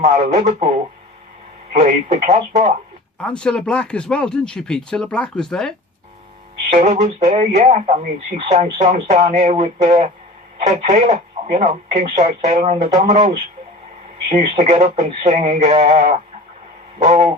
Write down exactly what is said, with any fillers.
out of Liverpool played the Casbah. And Cilla Black as well, didn't she, Pete? Cilla Black was there? Cilla was there, yeah. I mean, she sang songs down here with uh, Ted Taylor, you know, King Size Taylor and the Dominoes. She used to get up and sing, uh, oh,